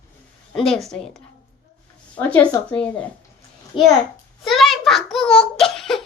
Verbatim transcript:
안되겠어 얘들아. 어쩔 수 없어 얘들아. 얘 슬라임 바꾸고 올게.